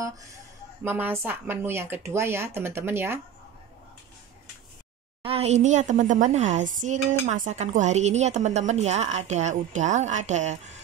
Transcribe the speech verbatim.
memasak menu yang kedua ya teman-teman ya. Nah ini ya teman-teman hasil masakanku hari ini ya teman-teman ya. Ada udang, ada